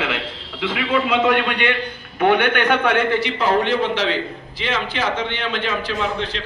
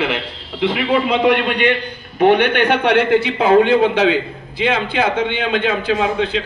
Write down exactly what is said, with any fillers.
दुसरी गोष्ट महत्वाची म्हणजे बोले तैसा चाले त्याची पाऊले वंदावे, जे आमचे आदरणीय म्हणजे आमचे मार्गदर्शक